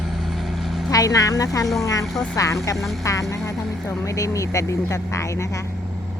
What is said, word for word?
ใช้น้ำนะคะโรงงานข้าวสารกับน้ำตาลนะคะท่านผู้ชมไม่ได้มีแต่ดินแต่ทรายนะคะ